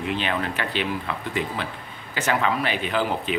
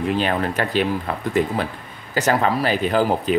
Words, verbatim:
như nhau nên các chị em hợp túi tiền của mình. Cái sản phẩm này thì hơn một triệu